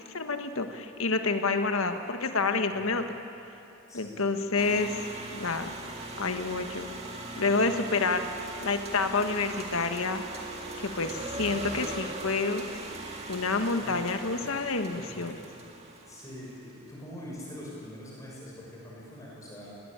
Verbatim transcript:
hermanito, y lo tengo ahí guardado porque estaba leyéndome otro. Entonces, nada, ahí voy yo. Luego de superar la etapa universitaria, que pues siento que sí fue una montaña rusa de emociones. Sí, ¿tú cómo viviste los primeros semestres? Porque para mí fue una cosa